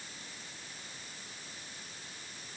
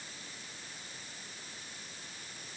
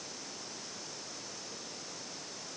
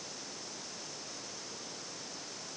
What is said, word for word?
(no speech)